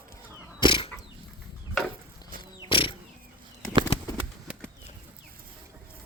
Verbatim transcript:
(no speech)